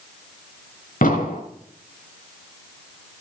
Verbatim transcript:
(no speech)